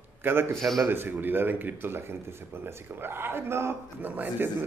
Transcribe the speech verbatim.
Cada que se habla de seguridad en criptos, la gente se pone así como, ¡ay, no, no manches! Sí, sí.